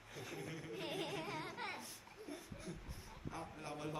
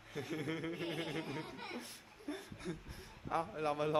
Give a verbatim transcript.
เอาเรามาลอง